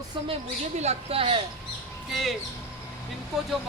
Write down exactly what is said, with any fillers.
उस समय मुझे भी लगता है कि इनको जो